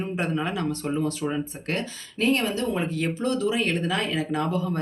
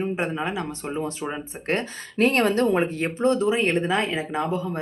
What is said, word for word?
ன்றதுனால நம்ம சொல்லுவோம் ஸ்டூடெண்ட்ஸுக்கு. நீங்கள் வந்து உங்களுக்கு எவ்வளோ தூரம் எழுதுனா எனக்கு ஞாபகம்